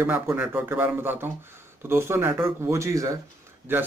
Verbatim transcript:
मैं आपको नेटवर्क के बारे में बताता हूँ। तो दोस्तों नेटवर्क वो चीज़ है जैसे